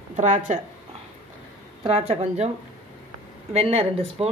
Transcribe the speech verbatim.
திராட்சை திராட்சை கொஞ்சம், வெண்ணெய் ரெண்டு ஸ்பூன்,